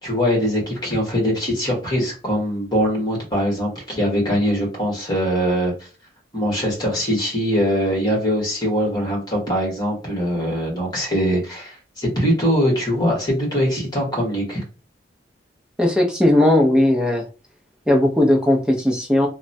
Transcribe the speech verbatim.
Tu vois, il y a des équipes qui ont fait des petites surprises, comme Bournemouth, par exemple, qui avait gagné, je pense, euh, Manchester City. Euh, il y avait aussi Wolverhampton, par exemple. Euh, donc, c'est, c'est plutôt, tu vois, c'est plutôt excitant comme ligue. Effectivement, oui, euh, il y a beaucoup de compétition.